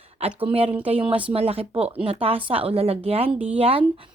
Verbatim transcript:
At kung meron kayong mas malaki po na tasa o lalagyan, diyan,